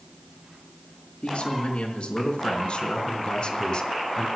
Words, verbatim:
He saw many of his little friends shut up in a glass case, and